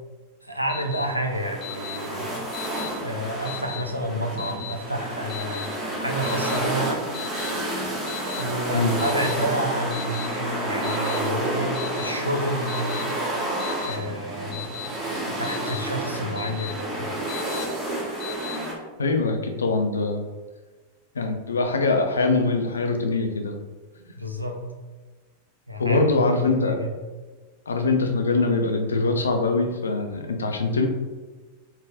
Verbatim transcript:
اعمل بقى حاجه افتح مثلا مطعم، افتح ايوه اكيد طبعا. ده يعني بتبقى حاجه حياه ممله، حياه روتينيه كده. بالظبط. حياه وبرضه عارف انت روتينيه. عارف انت في مجالنا بيبقى الانترفيوهات صعبه قوي، فانت عشان تنجح